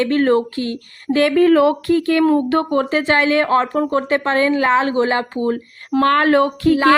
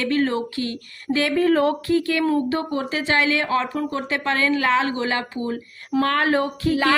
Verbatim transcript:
দেবী লক্ষ্মী দেবী লক্ষ্মীকে মুগ্ধ করতে চাইলে অর্পণ করতে পারেন লাল গোলাপ ফুল। মা লক্ষ্মী